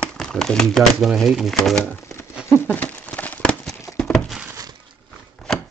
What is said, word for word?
But then you guys are gonna hate me for that.